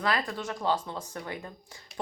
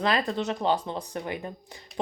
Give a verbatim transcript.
Знаєте, дуже класно у вас все вийде.